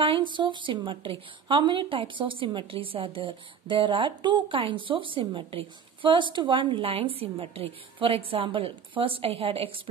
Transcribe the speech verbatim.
kinds of symmetry. How many types of symmetries are there? There are two kinds of symmetry. First one, line symmetry. For example, first I had explained